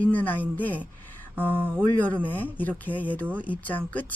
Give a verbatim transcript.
있는 아이인데 어, 올 여름에 이렇게 얘도 입장 끝이